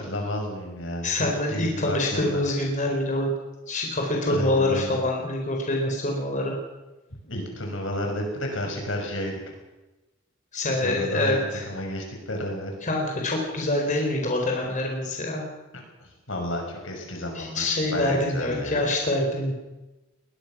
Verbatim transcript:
Hatırlamaz mıyım ya? Seninle ilk Neydi lan o? tanıştığımız günler bile o şu kafe turnuvaları Aynen. falan, League of Legends turnuvaları. İlk turnuvalarda hep bir de karşı karşıyaydık. Sen, Sonra da aynı evet. takıma geçtik beraber. Kanka çok güzel değil miydi o dönemlerimiz ya? Vallahi çok eski Hiç zamanlar. şey Baya derdin yok, güzeldi ya. yaş derdin.